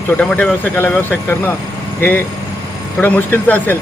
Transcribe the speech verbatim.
छोट्या मोठ्या व्यावसायिकाला व्यवसाय करणं हे थोडं मुश्किलचं असेल,